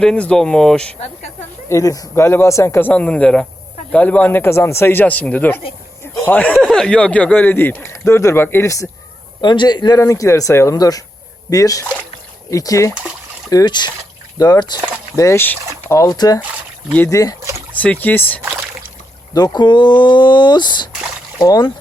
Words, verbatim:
Süreniz dolmuş. Ben kazandım. Elif galiba sen kazandın Lera. Hadi galiba bakalım. Anne kazandı. Sayacağız şimdi dur. Hadi. Yok yok öyle değil. Dur dur bak Elif. Önce Lera'nınkileri sayalım dur. bir, iki, üç, dört, beş, altı, yedi, sekiz, dokuz, on,